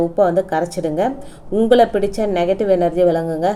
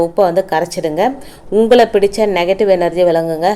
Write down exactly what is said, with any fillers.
உப்பை வந்து கரைச்சிடுங்க. உங்களை பிடிச்ச நெகட்டிவ் எனர்ஜி விலங்குங்க.